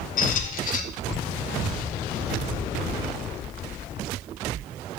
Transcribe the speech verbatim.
(no speech)